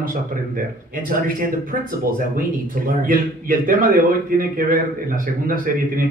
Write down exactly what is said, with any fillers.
aprender. And to understand the principles that we need to learn. Y el, y el tema de hoy tiene que ver, en la segunda serie, tiene